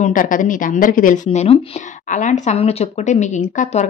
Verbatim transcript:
ఉంటారు కదండి, ఇది అందరికీ తెలిసిందేను. అలాంటి సమయంలో చెప్పుకుంటే మీకు ఇంకా త్వరగా